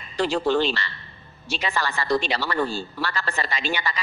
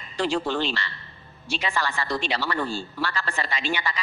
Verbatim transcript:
tujuh puluh lima. Jika salah satu tidak memenuhi, maka peserta dinyatakan